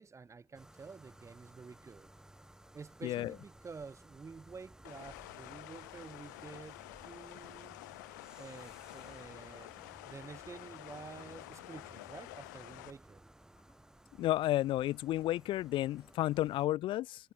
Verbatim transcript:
Yes, and I can tell the game is very good, Yeah, especially because Wind Waker, the Wind Waker we get in uh, uh, the next game was Spiritual, right? After Wind Waker. no, uh, no, it's Wind Waker, then Phantom Hourglass,